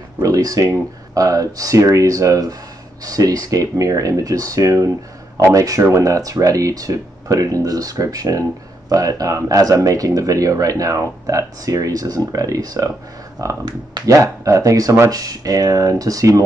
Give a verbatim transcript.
releasing a series of cityscape mirror images soon. I'll make sure when that's ready to put it in the description, but um, as I'm making the video right now, that series isn't ready. So um, yeah, uh, thank you so much, and to see more